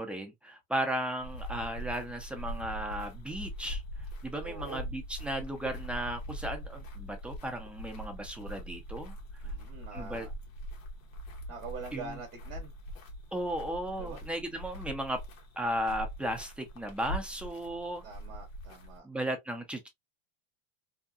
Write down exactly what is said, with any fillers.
Rin parang, ah, lalo na sa mga beach, 'di ba may mga Oo. beach na lugar na kung saan ano ba 'to parang may mga basura dito? Mm, Ano ba na nakakawalang Yung gana tignan. 'Di Oo, ba? nakikita mo may mga, ah, plastic na baso Tama, tama. balat ng chi